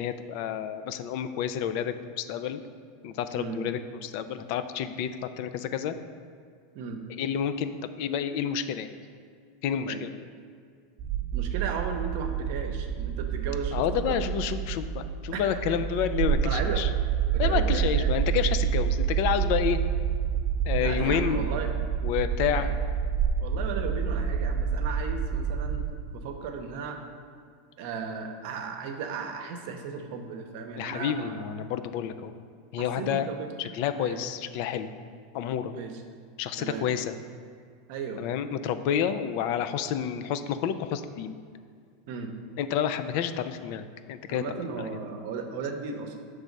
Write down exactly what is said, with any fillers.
هي تبقى مثلا ام كويسه لاولادك في المستقبل، انت تعرف تربي ولادك في المستقبل، هتعرف تشيل بيت، هتعرف تعمل كذا كذا. امم ايه اللي ممكن، طب ايه بقى ايه المشكله يعني؟ فين المشكله؟ المشكله يا عمر ان انت ما حبيتهاش، ان انت بتتجوز عشان اهو ده بقى، شوف تستقر. شوف شوف بقى شوف بقى الكلام ده بقى اللي ما ما انا باكلش عايز عيش. ده ما باكلش عيش بقى، انت كده مش عايز تتجوز، انت كده عاوز بقى ايه؟ آه لا يا عم يومين والله، وبتاع. والله ولا يومين ولا حاجه يا عم، بس انا عايز مثلا، بفكر ان انا آه عايز احس احساس الحب ده، فاهم يا يعني حبيبي، انا ما انا برضو بقول لك اهو، هي حسيت واحده بطريقته. شكلها كويس، شكلها حلو، اموره، ماشي. شخصيتها تمام. كويسه، ايوه. تمام، متربيه وعلى حسن حسن خلق وحسن دين. امم انت بقى ما حبيتهاش، تعرف في دماغك انت كده، عامة تعرف في دماغك هو انت. هو ده هو ده الدين اصلا.